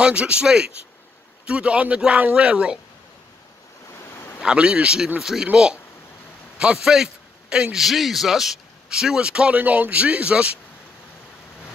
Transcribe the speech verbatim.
hundred slaves through the Underground Railroad. I believe she even freed more. Her faith in Jesus, she was calling on Jesus